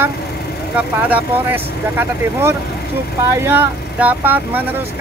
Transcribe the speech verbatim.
kepada Polres Jakarta Timur supaya dapat meneruskan